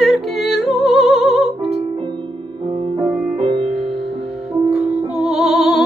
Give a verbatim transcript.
Gelobt